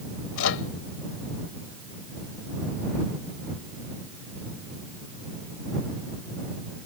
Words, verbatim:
(no speech)